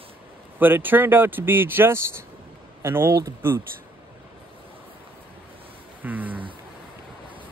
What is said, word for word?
But it turned out to be just an old boot. Hmm.